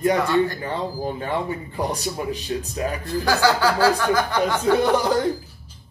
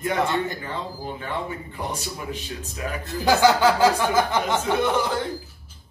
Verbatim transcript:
Yeah, so dude, I, now, well, now when you call someone a shit stacker, it's like the most offensive, like...